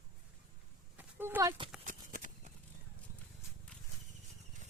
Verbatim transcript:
Bye.